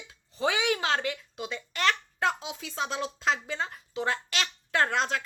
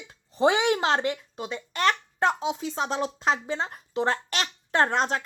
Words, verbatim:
হয়েই মারবে, তোদের একটা অফিস আদালত থাকবে না, তোরা একটা রাজা